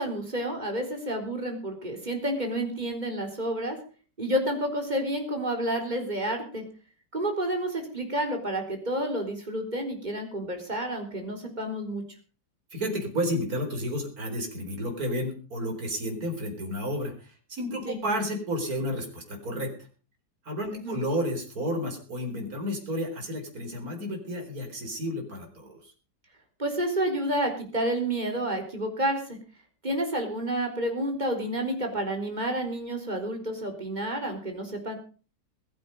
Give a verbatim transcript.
al museo, a veces se aburren porque sienten que no entienden las obras y yo tampoco sé bien cómo hablarles de arte. ¿Cómo podemos explicarlo para que todos lo disfruten y quieran conversar, aunque no sepamos mucho? Fíjate que puedes invitar a tus hijos a describir lo que ven o lo que sienten frente a una obra, sin Sí. preocuparse por si hay una respuesta correcta. Hablar de Ujú. colores, formas o inventar una historia hace la experiencia más divertida y accesible para todos. Pues eso ayuda a quitar el miedo a equivocarse. ¿Tienes alguna pregunta o dinámica para animar a niños o adultos a opinar, aunque no sepan?